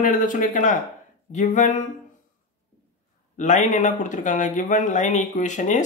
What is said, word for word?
எழுத சொல்லிருக்கேனா given line என்ன கொடுத்திருக்காங்க given line equation is